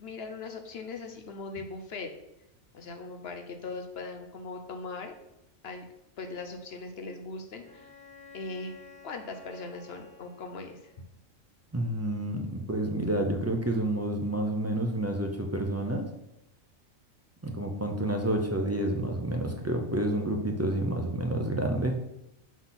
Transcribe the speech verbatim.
miran unas opciones así como de buffet, o sea, como para que todos puedan como tomar al- pues las opciones que les gusten. Eh, ¿cuántas personas son o cómo es? Mm, pues mira, yo creo que somos más o menos unas ocho personas, como cuánto, unas ocho o diez más o menos, creo, pues es un grupito así más o menos grande.